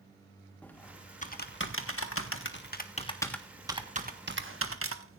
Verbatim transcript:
(no speech)